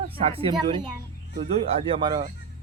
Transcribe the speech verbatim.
સાક્ષી એમ જોઈ તો જોયું આજે અમારા